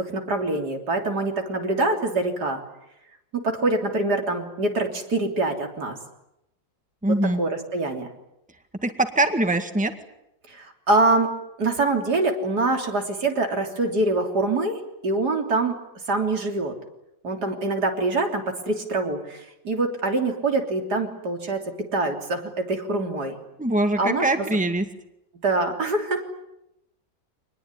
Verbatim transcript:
их направлении, поэтому они так наблюдают издалека, ну, подходят, например, там метра четыре-пять от нас. Вот Мгм. такое расстояние. А ты их подкармливаешь, нет? Ам, на самом деле у нашего соседа растет дерево хурмы, и он там сам не живет. Он там иногда приезжает там подстричь траву, и вот олени ходят и там, получается, питаются этой хурмой. Боже, А у нас какая просто, прелесть! да,